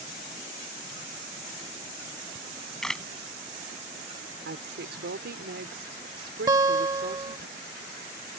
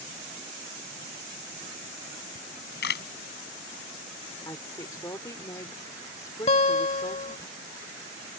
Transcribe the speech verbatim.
Add six raw beet megs, sprinkle with salt and